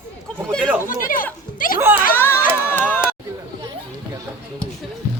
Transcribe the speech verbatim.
때려 때려 때려.